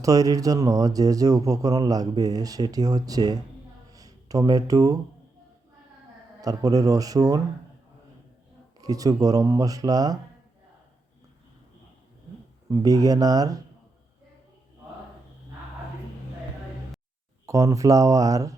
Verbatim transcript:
তৈরির জন্য যে যে উপকরণ লাগবে সেটি হচ্ছে টমেটো, তারপরে রসুন, কিছু গরম মশলা, বিগেনার, কর্নফ্লাওয়ার,